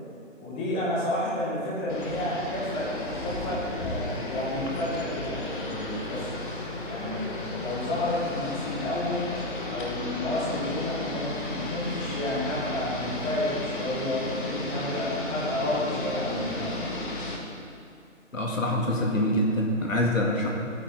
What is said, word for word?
ودي انا صراحه الفكره اللي هي كيف تطبق يعني مفاجاه بس يعني لو ظهرت في الاول او المواسم اللي ما كنتش يعني حتى مفاجاه شويه هذا اراء شويه. لا الصراحه مسلسل جميل جدا، انا عايز ارشحه.